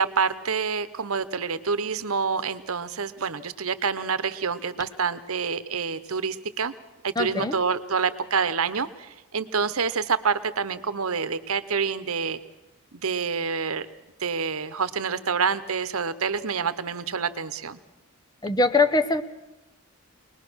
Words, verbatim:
parte como de hotelería y turismo. Entonces, bueno, yo estoy acá en una región que es bastante eh, turística. Hay turismo Ok. todo, toda la época del año. Entonces, esa parte también como de, de catering, de, de, de hosting en restaurantes o de hoteles me llama también mucho la atención. Yo creo que eso